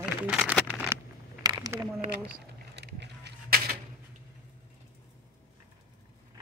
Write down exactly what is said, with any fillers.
Get him one of those.